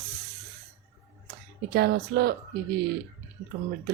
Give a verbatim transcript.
ఈ క్యాన్వాస్లో ఇది ఇంకా మిడిల్